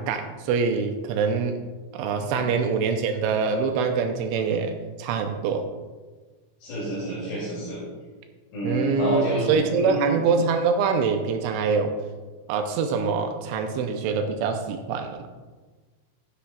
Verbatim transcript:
改，所以可能呃三年五年前的路段跟今天也差很多。嗯，所以除了韩国餐的话，你平常还有呃吃什么餐是你觉得比较喜欢的吗？